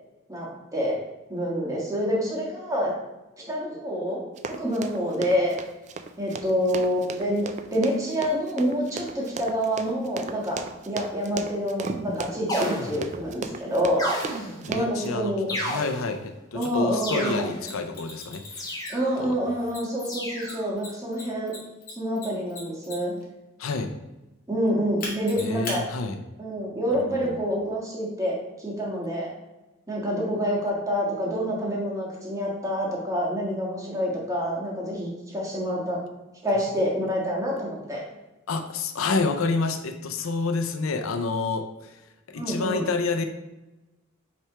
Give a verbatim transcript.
なってるんです。でもそれが北の方、北部の方で、えっと、ベ, ベネチアのもうちょっと北側のなんかや山手のなんか地域なんですけど、ベネチアの北、はいはい、えっとちょっとオーストリアに近いところですかね。うんうんうん、そうそうそうそう、なんかその辺、その辺りなんです。はい。うんうん。で、でなんか、はい、うん、ヨーロッパ旅行お詳しいって聞いたので、なんかどこが良かったとか、どんな食べ物が口にあったとか、何が面白いとか、なんかぜひ聞かせてもらった、聞かせてもらえたらなと思って。あ、すはい、わかりました。えっと、そうですね。あの、一番イうんうん。タリアで